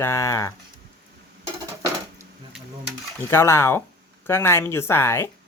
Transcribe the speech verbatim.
จ้ามีเกาเหลาเครื่องในมันอยู่สาย